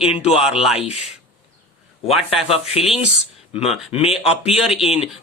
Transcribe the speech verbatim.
into our life. What type of feelings may appear in